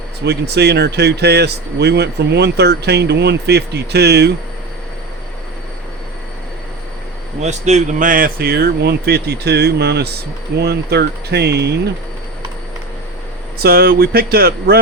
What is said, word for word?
So we can see in our two tests, we went from one thirteen to one fifty-two. Let's do the math here. one fifty-two minus one thirteen. So we picked up